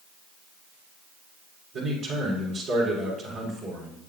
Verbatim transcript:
Then he turned and started out to hunt for him.